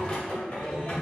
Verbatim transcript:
(no speech)